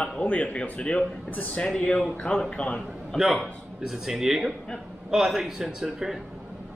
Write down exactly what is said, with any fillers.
Not only a pickup studio, it's a San Diego Comic Con. No, is it San Diego? Yeah. Oh, I thought you said San Fran.